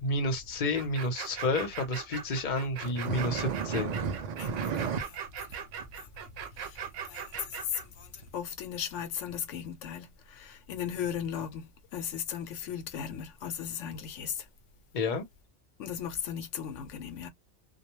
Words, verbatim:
minus zehn, minus zwölf, aber es fühlt sich an wie minus siebzehn. Das ist oft in der Schweiz dann das Gegenteil. In den höheren Lagen. Es ist dann gefühlt wärmer, als es eigentlich ist. Ja. Und das macht es dann nicht so unangenehm, ja.